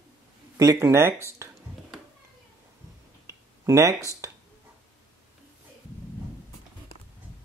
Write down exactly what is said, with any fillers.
Click next, next,